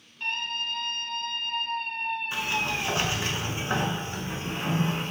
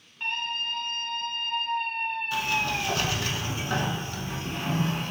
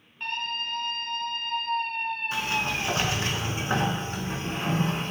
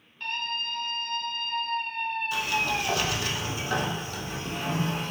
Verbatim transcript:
(no speech)